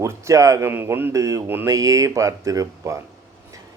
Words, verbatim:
உற்சாகம் கொண்டு உன்னையே பார்த்திருப்பான்.